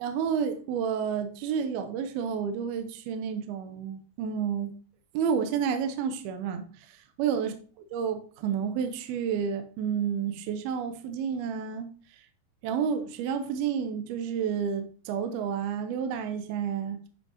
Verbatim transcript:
然后我就是有的时候我就会去那种，嗯，因为我现在还在上学嘛，我有的时候就可能会去，嗯，学校附近啊，然后学校附近就是走走啊，溜达一下呀。